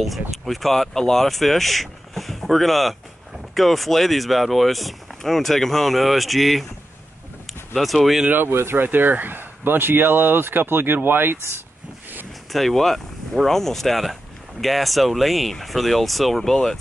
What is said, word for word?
We've caught a lot of fish. We're gonna go fillet these bad boys. I'm gonna take them home to O S G. That's what we ended up with right there. Bunch of yellows, couple of good whites. Tell you what, we're almost out of gasoline for the old silver bullets.